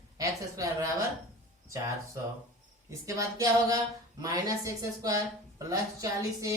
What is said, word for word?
X square बराबर चार सौ। इसके बाद क्या होगा, माइनस एक्स स्क्वायर प्लस चालीस